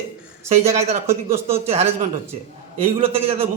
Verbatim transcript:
সেই জায়গায় তারা ক্ষতিগ্রস্ত হচ্ছে, হ্যারাসমেন্ট হচ্ছে। এইগুলো থেকে যাতে